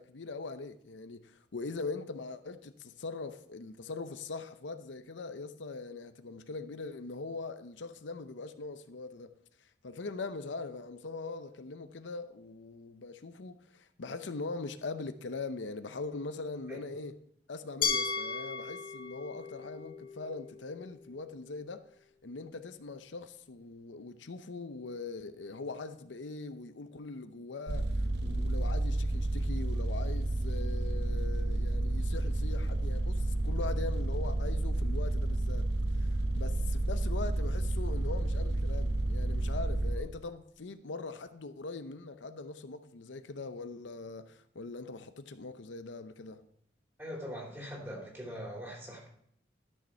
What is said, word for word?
كبيره قوي عليك يعني. واذا ما انت ما عرفتش تتصرف التصرف الصح في وقت زي كده يا اسطى، يعني هتبقى مشكله كبيره، لان هو الشخص ده ما بيبقاش ناقص في الوقت ده. فالفكره ان انا مش عارف يعني، مصطفى اقعد اكلمه كده وبشوفه، بحس ان هو مش قابل الكلام يعني. بحاول مثلا ان انا ايه اسمع منه يا اسطى. يعني انا بحس ان هو اكتر حاجه ممكن فعلا تتعمل في الوقت اللي زي ده، ان انت تسمع الشخص و- وتشوفه وهو حاسس بايه، ويقول كل اللي جواه. ولو عايز يشتكي يشتكي، ولو عايز آه، يعني يصيح يصيح يعني. بص، كل واحد يعمل اللي هو عايزه في الوقت ده بالذات. بس في نفس الوقت بحسه ان هو مش قابل كلام يعني. مش عارف يعني، انت طب في مره حد قريب منك عدى بنفس الموقف اللي زي كده، ولا ولا انت ما حطيتش في موقف زي ده قبل كده؟ ايوه طبعا، في حد قبل كده، واحد صاحبي